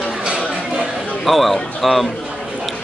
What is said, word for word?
Oh well. Um,